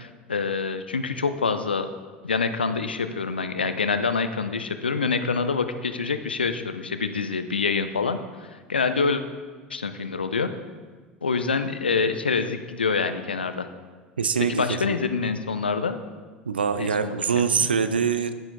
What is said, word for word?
Eee, çünkü çok fazla yan ekranda iş yapıyorum ben. Yani genelde ana ekranda iş yapıyorum. Yan ekrana da vakit geçirecek bir şey açıyorum. İşte bir dizi, bir yayın falan. Genelde öyle açtığım filmler oluyor. O yüzden eee çerezlik gidiyor yani kenarda. Peki Kesinlikle başka ne kesin. izledin en sonlarda? Va En yani son uzun izlediğin? süredir